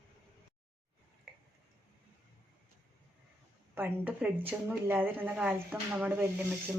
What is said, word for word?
പണ്ട് ഫ്രിഡ്ജൊന്നും ഇല്ലാതിരുന്ന കാലത്തും നമ്മുടെ വല്യമ്മച്ചി